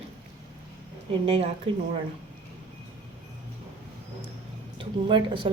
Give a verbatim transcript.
ಎಣ್ಣೆಗೆ ಹಾಕಿ ನೋಡೋಣ. ತುಂಬ ಸ್ವಲ್ಪ